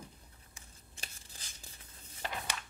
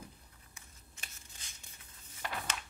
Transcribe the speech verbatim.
(no speech)